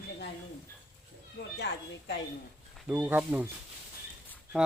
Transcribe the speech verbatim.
ยังไงนู่นรถยาอยู่ไกลเนี่ยดูครับนู่น